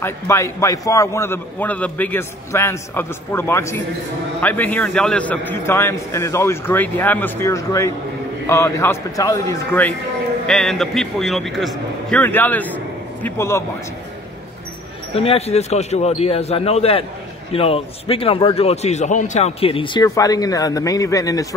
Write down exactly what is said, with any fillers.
I, by by far one of the one of the biggest fans of the sport of boxing. I've been here in Dallas a few times, and it's always great. The atmosphere is great, uh, the hospitality is great, and the people, you know, because here in Dallas, people love boxing. Let me ask you this, Coach Joel Diaz. I know that, you know, speaking on Vergil Ortiz, a hometown kid, he's here fighting in the, in the main event in his first